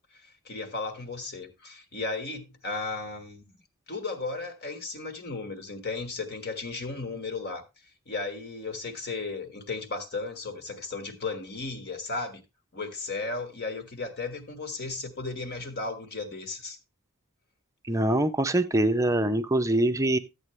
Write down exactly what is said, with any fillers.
Queria falar com você. E aí, ah, tudo agora é em cima de números, entende? Você tem que atingir um número lá. E aí, eu sei que você entende bastante sobre essa questão de planilha, sabe? O Excel. E aí, eu queria até ver com você se você poderia me ajudar algum dia desses. Não, com certeza. Inclusive.